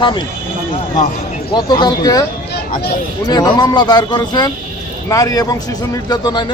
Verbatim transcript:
স্বামী গতকালকে উনি একটা মামলা দায়ের করেছেন নারী এবং শিশু নির্যাতন আইনে।